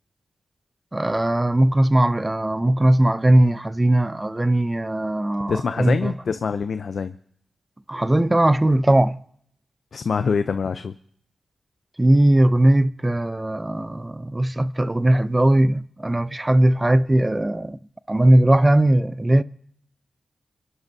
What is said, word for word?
آه ممكن اسمع آه ممكن اسمع اغاني حزينه، اغاني آه تسمع اغاني حزيني؟ تسمع لمين حزيني؟ حزيني تامر عاشور طبعا. تسمع له ايه تامر عاشور؟ في اغنيه آه بص، اكتر اغنيه بحبها قوي انا، مفيش حد في حياتي آه عملني جراح، يعني اللي هي